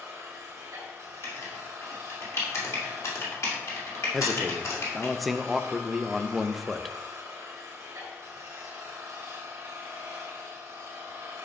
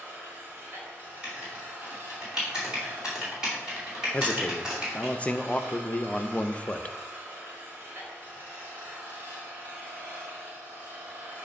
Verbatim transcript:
Hesitating, balancing awkwardly on one foot.